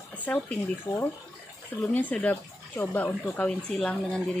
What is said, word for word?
selfing before. Sebelumnya sudah coba untuk kawin silang dengan diri